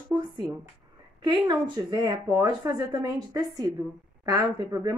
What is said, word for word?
por cinco. Quem não tiver, pode fazer também de tecido, tá? Não tem problema